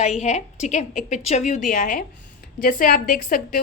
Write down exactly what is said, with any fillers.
आई है, ठीक है, एक पिक्चर व्यू दिया है। जैसे आप देख सकते हो